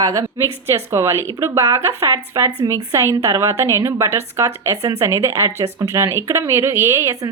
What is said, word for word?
బాగా మిక్స్ చేసుకోవాలి. ఇప్పుడు బాగా ఫ్యాట్స్ ఫ్యాట్స్ మిక్స్ అయిన తర్వాత నేను బటర్ స్కాచ్ ఎసెన్స్ అనేది యాడ్ చేసుకుంటున్నాను. ఇక్కడ మీరు ఏ ఎసెన్స్